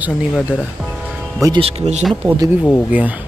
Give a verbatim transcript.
Sunny weather है भाई, जिसकी वजह से ना पौधे भी वो हो गए हैं।